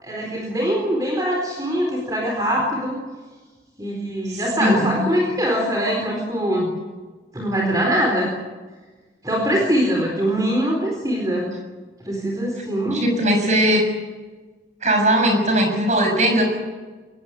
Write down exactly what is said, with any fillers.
É daqueles bem bem baratinho, que estraga rápido. E já sabe, sabe como é criança, né? Então, tipo, não vai durar nada. Então precisa, velho. De um mínimo precisa. Precisa sim. Tipo, também ser casamento também, que você falou, tenda.